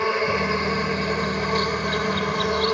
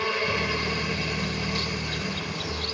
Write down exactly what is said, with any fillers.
(no speech)